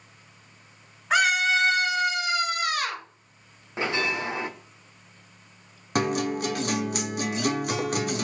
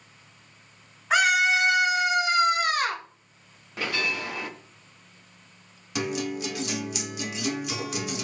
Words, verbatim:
(no speech)